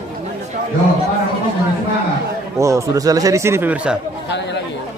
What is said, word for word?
Oh, sudah selesai di sini pemirsa.